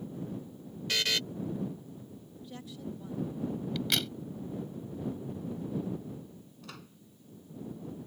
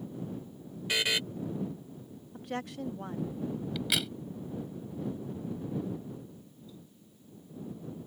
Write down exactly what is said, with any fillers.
Objection one.